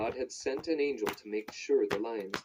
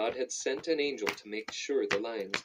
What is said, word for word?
God had sent an angel to make sure the lions